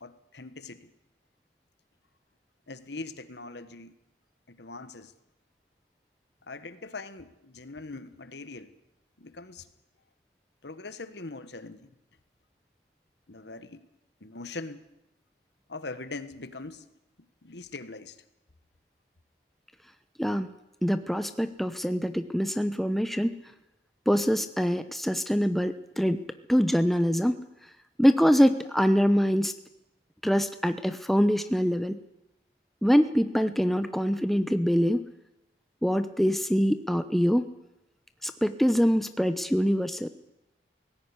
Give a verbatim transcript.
authenticity. As these technology advances, identifying genuine material becomes progressively more challenging. The very notion of evidence becomes destabilized. Yeah, the prospect of synthetic misinformation poses a sustainable threat to journalism because it undermines trust at a foundational level. When people cannot confidently believe what they see or hear, skepticism spreads universal.